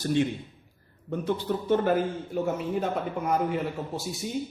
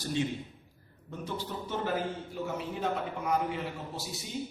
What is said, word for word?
sendiri. Bentuk struktur dari logam ini dapat dipengaruhi oleh komposisi,